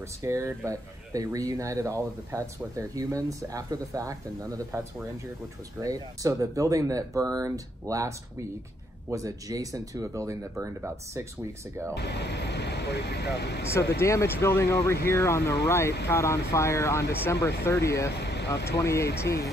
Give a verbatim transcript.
were scared, but they reunited all of the pets with their humans after the fact, and none of the pets were injured, which was great. So the building that burned last week was adjacent to a building that burned about six weeks ago. So the damaged building over here on the right caught on fire on December thirtieth of twenty eighteen.